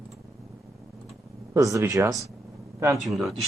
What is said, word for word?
Hızlı bir cihaz. Pentium dört